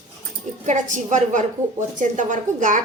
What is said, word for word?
ఇక్కడ చివరి వరకు వచ్చేంత వరకు ఘాట్